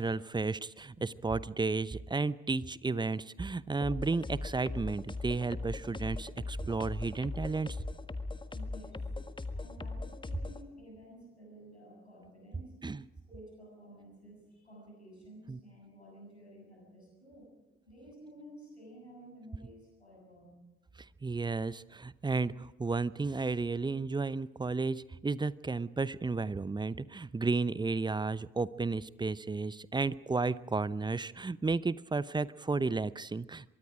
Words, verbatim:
fests, sports days, and teach events uh, bring excitement. They help students explore hidden talents. Yes, and one thing I really enjoy in college is the campus environment. Green areas, open spaces, and quiet corners make it perfect for relaxing.